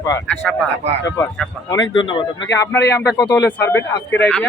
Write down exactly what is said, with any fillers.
অনেক ধন্যবাদ আপনাকে। আপনার এই আমটা কত হলে ছাড়বেন আজকের আইডিয়া?